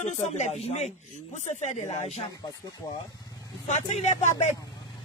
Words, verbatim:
nous sommes les pygmées pour se faire de l'argent. Parce que quoi? Patrick n'est pas bête.